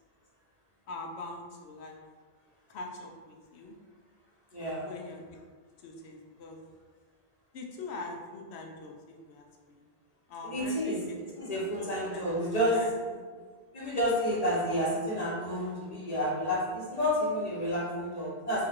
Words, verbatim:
are bound to like catch up with you Yeah. when you're doing the two things because the two are full-time jobs if you ask me. Um, It is. It definitely is a full full-time time job. It's jobs. just Yeah. people just see it as they are sitting at home, maybe they are relaxed. It's not even a relaxing job. That's